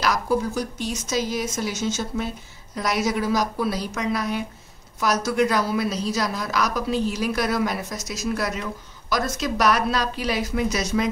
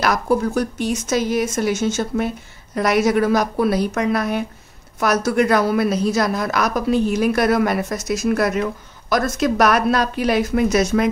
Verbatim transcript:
आपको बिल्कुल पीस चाहिए इस रिलेशनशिप में, लड़ाई झगड़ों में आपको नहीं पड़ना है, फालतू के ड्रामों में नहीं जाना है, और आप अपनी हीलिंग कर रहे हो, मैनिफेस्टेशन कर रहे हो, और उसके बाद ना आपकी लाइफ में जजमेंट